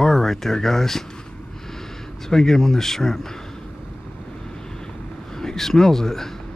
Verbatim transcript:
bar right there, guys. So I can get him on this shrimp. He smells it.